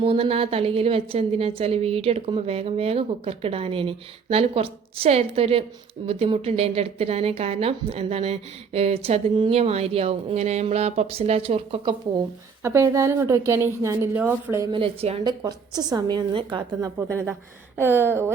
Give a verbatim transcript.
മൂന്നെണ്ണം ആ തളികയിൽ വെച്ച എന്തിനാ വെച്ചാൽ വീഡിയോ എടുക്കുമ്പോൾ വേഗം വേഗം കുക്കർക്ക് ഇടാനേന്. എന്നാലും കുറച്ച് നേരത്തൊരു ബുദ്ധിമുട്ടുണ്ട് എൻ്റെ അടുത്തിടാനേ. കാരണം എന്താണ് ചതുങ്ങിയ മാതിരിയാവും, ഇങ്ങനെ നമ്മൾ ആ പപ്സിൻ്റെ ആ ചൊറുക്കൊക്കെ പോവും. അപ്പോൾ ഏതായാലും കൊണ്ട് വയ്ക്കാൻ ഞാൻ ലോ ഫ്ലെയിമിൽ വെച്ചാണ്ട് കുറച്ച് സമയം ഒന്ന് കാത്തുനിന്നപ്പോൾ തന്നെ ഇതാ